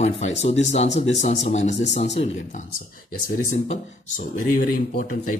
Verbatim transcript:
zero point five. So this is the answer, this answer minus this answer, you will get the answer. Yes, very simple. So very, very important type